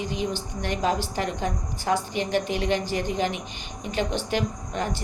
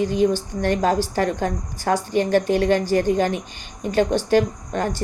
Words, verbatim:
వస్తుందని భావిస్తారు. కానీ శాస్త్రీయంగా తేలు కానీ జెర్రీ కానీ ఇంట్లోకి వస్తే